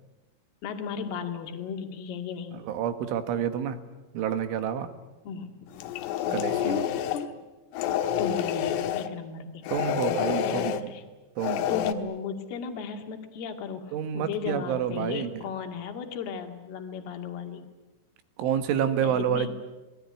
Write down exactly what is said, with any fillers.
मैं तुम्हारे बाल नोच लूंगी, ठीक है कि नहीं? तो और कुछ आता भी है तुम्हें लड़ने के अलावा? कलेशी हो तुम एक नंबर के। तुम हो भाई तुम तुम तुम मुझसे ना बहस मत किया करो। तुम मत मुझे किया जवाब करो भाई। चाहिए, कौन है वो चुड़ैल लंबे बालों वाली? कौन से लंबे बालों वाले?